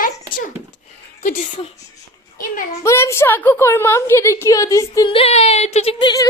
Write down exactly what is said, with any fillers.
Kocası. Buna bir şarkı koymam gerekiyordu üstünde. Çocuk düşün.